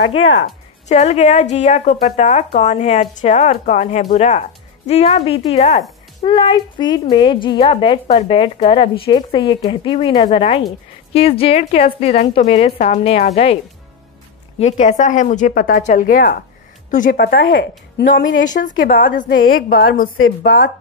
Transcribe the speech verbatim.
आ गया। चल गया जिया को पता कौन है अच्छा और कौन है बुरा। जी हाँ, बीती रात लाइव फीड में जिया बेड पर बैठकर अभिषेक से ये कहती हुई नजर आई कि इस जेड के असली रंग तो मेरे सामने आ गए। ये कैसा है मुझे पता चल गया। तुझे पता है नॉमिनेशंस के बाद इसने एक बार मुझसे बात